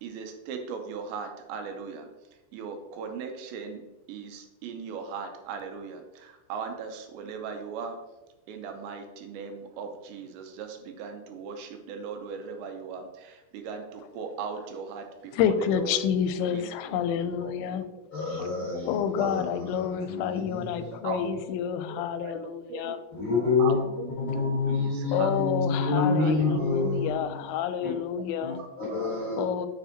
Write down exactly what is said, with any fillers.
is a state of your heart. Hallelujah. Your connection is in your heart. Hallelujah. I want us, wherever you are, in the mighty name of Jesus, just begin to worship the Lord wherever you are. Begin to pour out your heart before Thank you, Jesus. Hallelujah. Oh God, I glorify you and I praise you. Hallelujah. Oh, hallelujah. Hallelujah. Oh